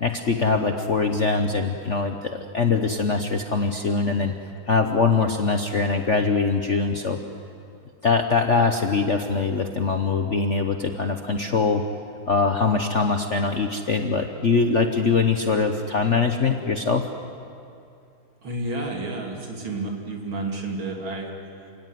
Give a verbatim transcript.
next week I have like four exams, and you know the end of the semester is coming soon, and then I have one more semester and I graduate in June. So that that, that has to be definitely lifting my mood, being able to kind of control uh, how much time I spend on each thing. But do you like to do any sort of time management yourself? Oh, yeah, yeah. Since you m- you've mentioned it, I